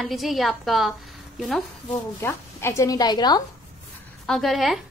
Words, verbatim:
मान लीजिए ये आपका यू नो वो हो गया एच एन ई डायग्राम अगर है